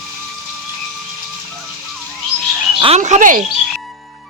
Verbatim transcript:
আম খাবে?